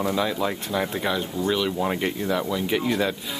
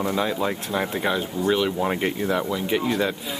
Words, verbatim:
On a night like tonight, the guys really want to get you that win, get you that